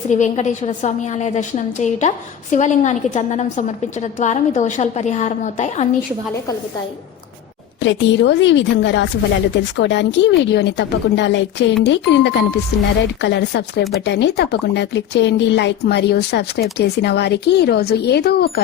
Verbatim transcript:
శ్రీ వెంకటేశ్వర స్వామి ఆలయ దర్శనం చేయుట, శివలింగానికి చందనం సమర్పించడం ద్వారా మీ దోషాలు పరిహారం అవుతాయి, అన్ని శుభాలే కలుగుతాయి. ప్రతిరోజు ఈ విధంగా రాశి ఫలాలు తెలుసుకోవడానికి వీడియోని తప్పకుండా లైక్ చేయండి. క్రింద కనిపిస్తున్న రెడ్ కలర్ సబ్స్క్రైబ్ బటన్ ని తప్పకుండా క్లిక్ చేయండి. లైక్ మరియు సబ్స్క్రైబ్ చేసిన వారికి ఈ రోజు ఏదో ఒక